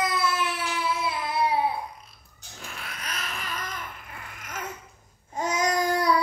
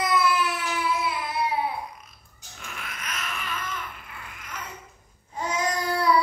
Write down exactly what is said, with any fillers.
(no speech)